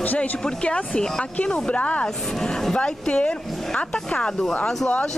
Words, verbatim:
Gente, porque assim, aqui no Brás vai ter atacado, as lojas